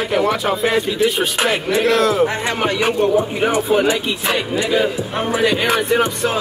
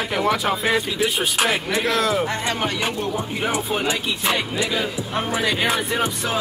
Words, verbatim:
I can watch how fans be disrespect, nigga. I had my young boy walk you down for a Nike tech, nigga. I'm running errands and I'm so